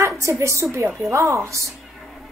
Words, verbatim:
Activists will be up your arse.